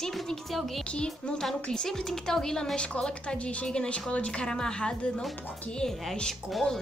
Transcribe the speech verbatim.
Sempre tem que ter alguém que não tá no clima. Sempre tem que ter alguém lá na escola que tá de chega na escola de cara amarrada, não porque é a escola